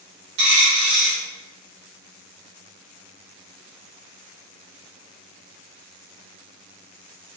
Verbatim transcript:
(no speech)